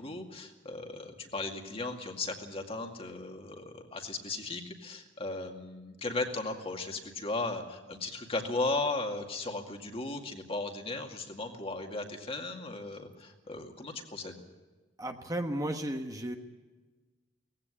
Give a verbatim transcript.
boulot. Heu, tu parlais des clients qui ont certaines attentes, heu, assez spécifiques. Hem, quelle va être ton approche? Est-ce que tu as, un petit truc à toi, heu, qui sort un peu du lot, qui n'est pas ordinaire justement pour arriver à tes fins? Heu heu, comment tu procèdes? Après moi j'ai j'ai